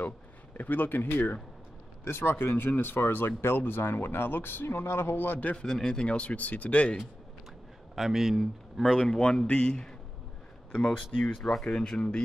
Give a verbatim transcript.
So if we look in here, this rocket engine, as far as like bell design and whatnot, looks, you know, not a whole lot different than anything else you'd see today. I mean, Merlin one D, the most used rocket engine